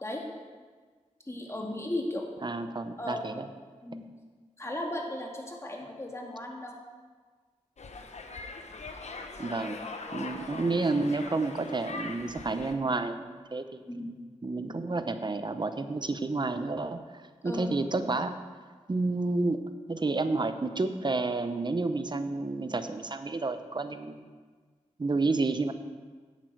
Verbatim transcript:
Đấy, thì ở Mỹ thì kiểu à vâng uh, ra thế đấy. Khá là bận nên là chưa chắc là em có thời gian nấu ăn đâu. Vâng, em nghĩ là nếu không có thể mình sẽ phải đi ăn ngoài, thế thì mình cũng có thể phải bỏ thêm cái chi phí ngoài nữa. Ừ. Thế thì tốt quá. Thế thì em hỏi một chút về nếu như mình sang mình giả sử mình sang Mỹ rồi, có những lưu ý gì khi mà